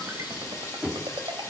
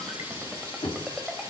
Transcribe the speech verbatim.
(no speech)